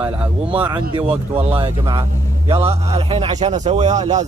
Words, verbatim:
وما عندي وقت والله يا جماعة. يلا الحين عشان اسويها لازم